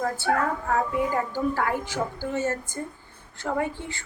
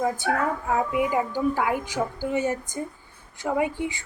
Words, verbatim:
পারছি না, আর পেট একদম টাইট শক্ত হয়ে যাচ্ছে। সবাই কি